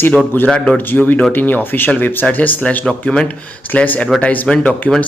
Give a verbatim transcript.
C dot Gujarat dot GOV dot ઇનની official website છે slash document slash advertisement document